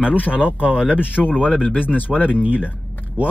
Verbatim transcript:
ملوش علاقه لا بالشغل ولا بالبيزنس ولا بالنيله.